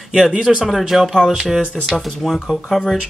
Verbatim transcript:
Yeah, these are some of their gel polishes. This stuff is one coat coverage.